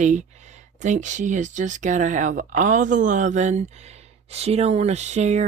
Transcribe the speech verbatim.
She thinks she has just got to have all the loving. She don't want to share